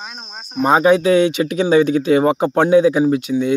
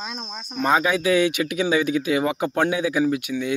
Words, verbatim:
మాకైతే చెట్టు కింద వెతికితే ఒక్క పండు అయితే కనిపించింది.